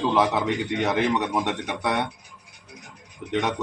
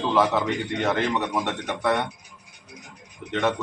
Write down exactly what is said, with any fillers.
ਢੋਲਾ ਕਾਰਵਾਈ ਕੀਤੀ ਜਾ ਰਹੀ ਹੈ, ਮੁਕੱਦਮਾ ਦਰਜ ਕਰਤਾ ਹੈ। ਜਿਹੜਾ